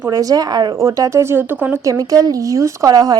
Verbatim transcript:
পড়ে যায়। আর ওটাতে যেহেতু কোনো কেমিক্যাল ইউজ করা হয়